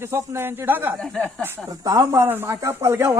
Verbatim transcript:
स्वप्न यांची ढाका तांबार माका पलग्या